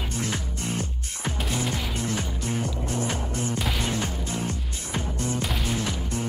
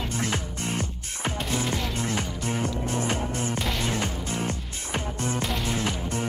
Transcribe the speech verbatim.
(no speech)